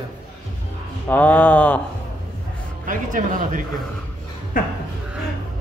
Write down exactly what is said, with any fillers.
아, 딸기잼은 하나 드릴게요.